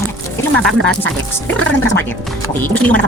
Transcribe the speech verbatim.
Ito yung mga bagong nabas ni Sandex. Pero magkakaroon ko na sa market. Okay, kung gusto nyo man